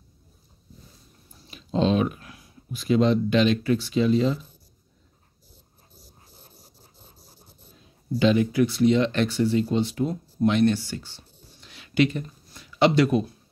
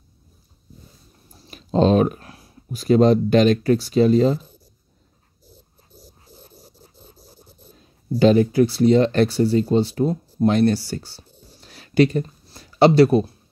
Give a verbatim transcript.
और उसके बाद डायरेक्ट्रिक्स क्या लिया, डायरेक्ट्रिक्स लिया x is equals to minus six. ठीक है, अब देखो